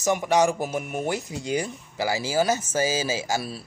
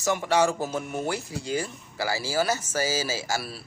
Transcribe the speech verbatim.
xong bắt đầu một môn muối thì dưỡng cái lại ní nó xe này ăn